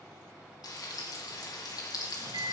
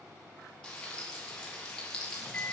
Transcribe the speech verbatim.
(no speech)